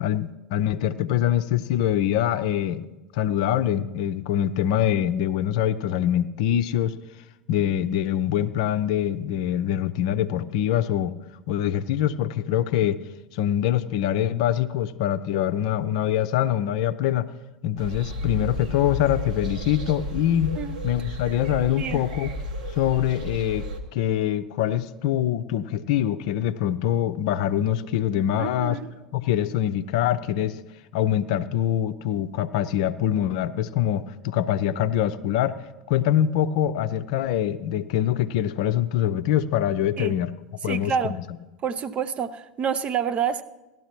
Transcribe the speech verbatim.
al, al meterte pues en este estilo de vida eh, saludable, eh, con el tema de, de buenos hábitos alimenticios, de, de un buen plan de, de, de rutinas deportivas o, o de ejercicios, porque creo que son de los pilares básicos para llevar una, una vida sana, una vida plena. Entonces, primero que todo, Sara, te felicito y me gustaría saber un poco sobre eh, que, cuál es tu, tu objetivo. ¿Quieres de pronto bajar unos kilos de más o quieres tonificar? ¿Quieres aumentar tu, tu capacidad pulmonar, pues como tu capacidad cardiovascular? Cuéntame un poco acerca de, de qué es lo que quieres, cuáles son tus objetivos para yo Sí, determinar cómo sí, podemos claro, comenzar. por supuesto. No, sí, la verdad es